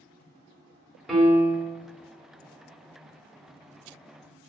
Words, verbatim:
(no speech)